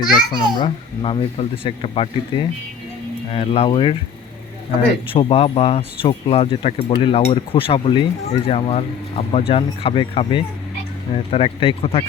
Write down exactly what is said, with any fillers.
এখন আমরা নামে ফেলতেছি একটা বাটিতে লাউয়ের ছোবা বা চোকলা যেটাকে বলি, লাউয়ের খোসা বলি। এই যে আমার আব্বাজান খাবে খাবে, তার একটাই কথা